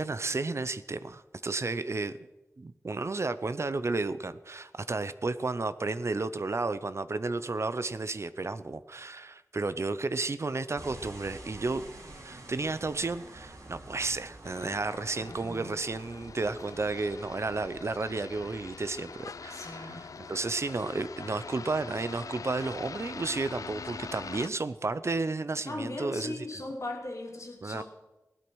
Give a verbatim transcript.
naces en el sistema. Entonces, eh, uno no se da cuenta de lo que le educan. Hasta después cuando aprende el otro lado. Y cuando aprende el otro lado recién decís, espera un poco. Pero yo crecí con esta costumbre y yo tenía esta opción. No puede ser. ¿Entendés? Recién, como que recién te das cuenta de que no era la, la realidad que vos viviste siempre. Entonces sí, no, eh, no es culpa de nadie, no es culpa de los hombres inclusive tampoco, porque también son parte del nacimiento También de ese sí, sistema, son parte de esto. ¿Verdad?